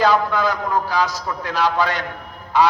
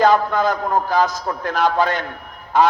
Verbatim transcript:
আপনারা কোনো কাজ করতে না পারেন